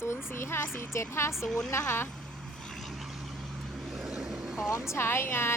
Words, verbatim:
ศูนย์ สี่ ห้า สี่ เจ็ด ห้า ศูนย์นะคะพร้อมใช้งาน